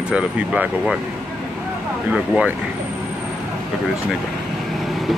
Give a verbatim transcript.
Tell if he black or white. He look white. Look at this nigga.